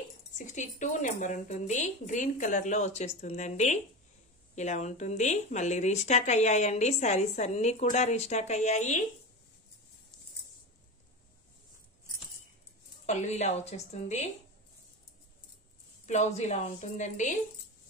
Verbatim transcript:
Sixty two number ఉంటుంది. Green colour లో వచ్చేస్తుందండి. ఇలా ఉంటుంది. మళ్ళీ రీస్టాక్ అయ్యాయండి. శారీస్ అన్ని కూడా రీస్టాక్ అయ్యాయి. పళ్ళు ఇలా వచ్చేస్తుంది. బ్లౌజ్ ఇలా ఉంటుందండి.